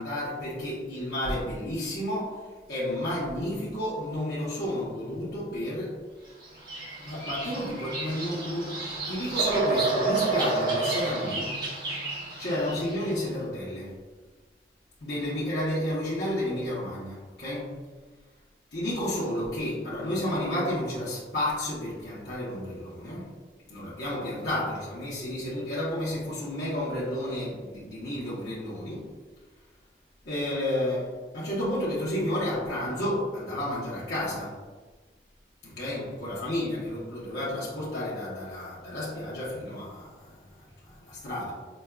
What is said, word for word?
perché il mare è bellissimo, è magnifico, non me lo sono goduto per... Ma, ma tu non ti puoi... Ti dico solo questo, in spiaggia dove sei c'erano signori in sette rotelle, era originario dell'Emilia Romagna, ok? Ti dico solo che allora, noi siamo arrivati e non c'era spazio per piantare l'ombrellone, non l'abbiamo piantato, ci siamo messi lì seduti, era come se fosse un mega ombrellone di, di mille ombrelloni. Eh, a un certo punto ho detto signore, a pranzo andava a mangiare a casa, ok? Con la famiglia che lo, lo doveva trasportare da, da, dalla spiaggia fino alla strada.